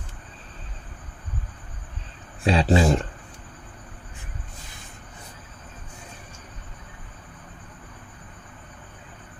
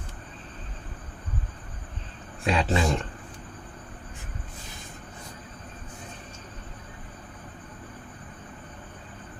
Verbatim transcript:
แปดหนึ่ง